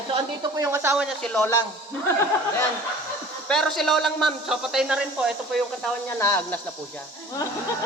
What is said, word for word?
So, andito po yung asawa niya, si Lolang. Ayan. Pero si Lolang, ma'am, so patay na rin po. Ito po yung katawan niya, naagnas na po siya.